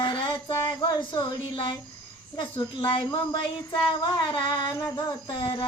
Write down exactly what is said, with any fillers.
धोतराचा गोळ सोडिलाय ग सुटलाय मुंबईचा वारा न धोतरा